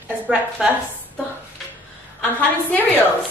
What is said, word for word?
as breakfast. I'm having cereals.